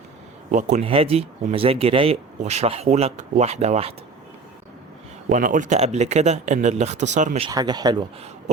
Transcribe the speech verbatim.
واكون هادي ومزاجي رايق واشرحهولك واحدة واحدة. وانا قلت قبل كده ان الاختصار مش حاجة حلوة،